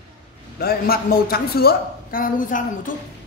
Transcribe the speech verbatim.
Đây, mặt màu trắng sứa, camera zoom xa này một chút.